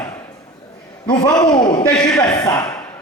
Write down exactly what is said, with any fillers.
Não vamos tergiversar.